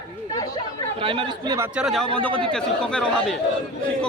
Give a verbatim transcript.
Primary স্কুলে বাচ্চারা যাওয়া বন্ধ করে দিচ্ছে শিক্ষকের অভাবে।